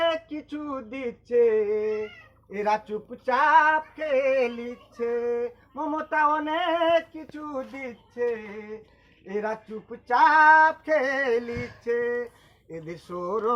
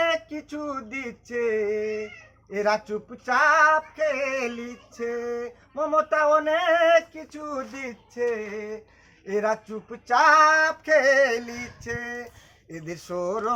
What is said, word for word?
কিছু দিচ্ছে, এরা চুপচাপ খেলিচ্ছে। মমতা অনেক কিছু দিচ্ছে, এরা চুপচাপ খেলিচ্ছে। এদের সৌর